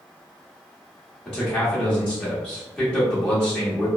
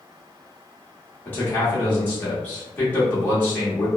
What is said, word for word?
I took half a dozen steps, picked up the blood-stained whip